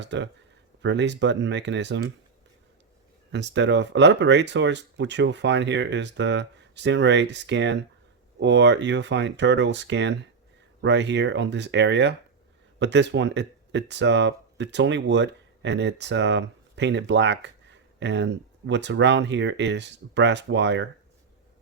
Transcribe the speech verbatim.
the release button mechanism instead of a lot of the RAID source. What you'll find here is the StimRAID scan, or you'll find Turtle scan right here on this area. But this one, it it's uh it's only wood and it's uh, painted black, and what's around here is brass wire.